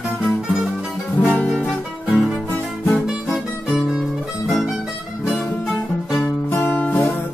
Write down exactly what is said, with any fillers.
(no speech)